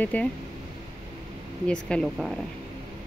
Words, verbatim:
देते हैं। ये इसका लुक आ रहा है।